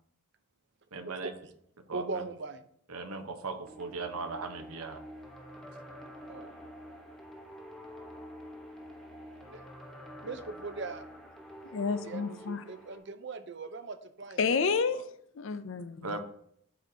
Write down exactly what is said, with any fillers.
Me bane ko bo mo bai e men ko fa ko fodi ano ala ha me bia yes ko fodi a yes ko fa ngemu ade o be multiply eh mhm